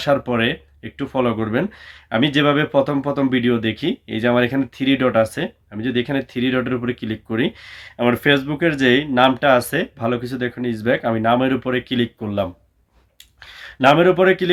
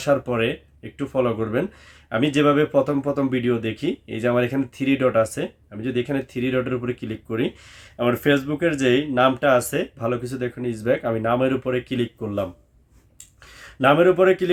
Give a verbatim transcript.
আসার পরে একটু ফলো করবেন। আমি যেভাবে প্রথম প্রথম ভিডিও দেখি, এই যে আমার এখানে থ্রি ডট আছে, আমি যদি এখানে থ্রি ডটের উপরে ক্লিক করি, আমার ফেসবুকের যেই নামটা আছে ভালো কিছু দেখুন ইজ ব্যাক, আমি নামের উপরে ক্লিক করলাম। নামের উপরে ক্লিক